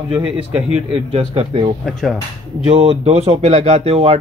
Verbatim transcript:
जो है इसका हीट एडजस्ट करते हो। अच्छा, जो दो सौ पे लगाते हो